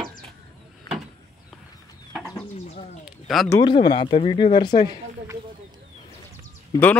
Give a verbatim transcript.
यहाँ दूर से बनाते वीडियो, इधर से दोनों